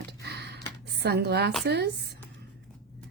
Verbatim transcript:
Sunglasses.